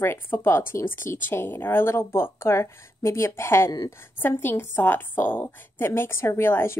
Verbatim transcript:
favorite football team's keychain, or a little book, or maybe a pen, something thoughtful that makes her realize you